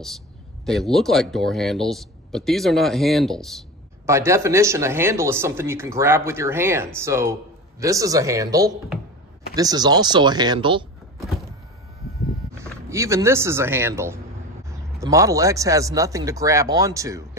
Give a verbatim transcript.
They look like door handles, but these are not handles. By definition, a handle is something you can grab with your hand. So this is a handle. This is also a handle. Even this is a handle. The Model X has nothing to grab onto.